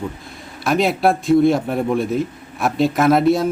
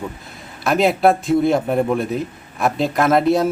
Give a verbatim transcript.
আমি একটা থিওরি আপনারে বলে দেই, আপনি কানাডিয়ান